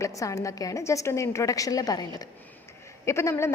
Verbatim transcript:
Complex ആണെന്നൊക്കെയാണ് just ഒന്ന് ഇൻട്രൊഡക്ഷനിൽ പറയുന്നത്. ഇപ്പം നമ്മൾ